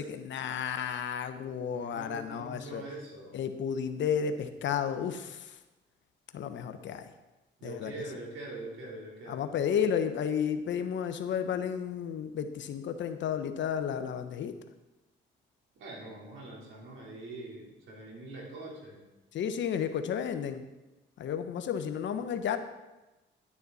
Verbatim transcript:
que nah, guara, no, eso es. El pudín de, de pescado, uff, es lo mejor que hay. De yo verdad quiero, que sí. Yo quiero, yo quiero, yo quiero. Vamos a pedirlo, y ahí pedimos, eso valen veinticinco, treinta dolitas la, la bandejita. Bueno, vamos a lanzarnos ahí, o sea, en el coche. Sí, sí, en el coche venden. Ahí vemos cómo hacemos, si no, no vamos en el yat.